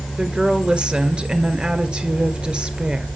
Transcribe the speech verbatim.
The girl listened in an attitude of despair.